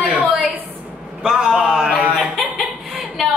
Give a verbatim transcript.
Bye, boys. Bye. Bye. No.